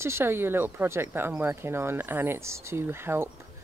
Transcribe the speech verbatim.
to show you a little project that I'm working on, and it's to help